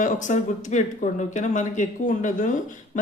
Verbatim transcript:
ఒకసారి గుర్తుపెట్టుకోండి, ఓకేనా. మనకి ఎక్కువ ఉండదు.